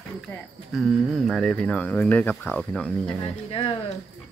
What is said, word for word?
แซ่บอืมมาเด้อพี่น้องเบิ่งเด้อกับข้าวพี่น้องมีหยังไงดีเด้อ